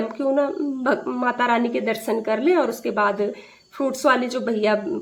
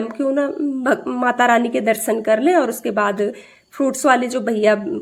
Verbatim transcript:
क्यों ना माता रानी के दर्शन कर लें और उसके बाद फ्रूट्स वाले जो भैया